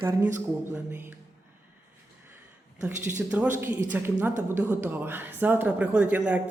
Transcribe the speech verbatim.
терніз куплений. Так що ще трошки і ця кімната буде готова. Завтра приходить електрик.